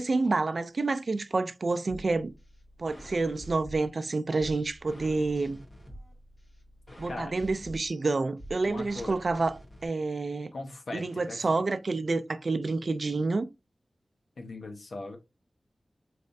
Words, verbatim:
se embala, mas o que mais que a gente pode pôr, assim, que é pode ser anos noventa, assim, pra gente poder botar Cara, dentro desse bexigão? Eu lembro uma que a gente coisa. colocava é, Confete, língua de né? sogra, aquele, de- aquele brinquedinho. É língua de sogra.